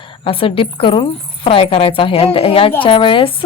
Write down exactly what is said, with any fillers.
असं डिप करून फ्राय करायचं आहे. आणि याच्या वेळेस